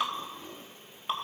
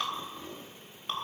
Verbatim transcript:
(no speech)